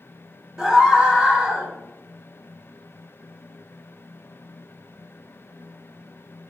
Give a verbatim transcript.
(no speech)